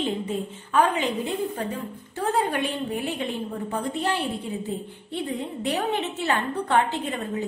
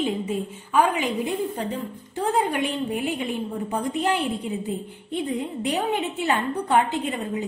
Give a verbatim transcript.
இருந்து அவர்களை விடுவிப்பதும் தூதர்களின் வேலைகளின் ஒரு பகுதியாய் இருக்கிறது. இது தேவனிடத்தில் அன்பு காட்டுகிறவர்களுக்கு